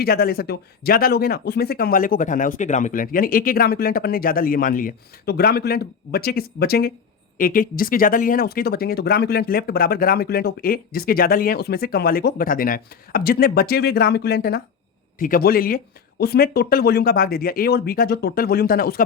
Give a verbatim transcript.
ज्यादा ले सकते हो। ज्यादा लोगे ना, उसमें से कम वाले को घटाना है उसके ग्राम इक्विवेलेंट, यानी एक एक ग्राम इक्विवेलेंट अपन ने ज्यादा लिए मान लिए, तो ग्राम इक्विवेलेंट बच्चे किस बचेंगे, एक एक जिसके ज्यादा लिए है ना उसके तो बचेंगे। तो ग्राम इक्विवेलेंट लेफ्ट बराबर ग्राम इक्विवेलेंट ऑफ ए, जिसके ज्यादा लिए हैं उसमें से कम वाले को घटा देना है। अब जितने बचे हुए ग्राम इक्विवेलेंट है ना, ठीक है, वो ले लिए, उसमें टोटल वॉल्यूम का भाग दे दिया। ए और बी का जो टोटल वॉल्यूम था ना उसका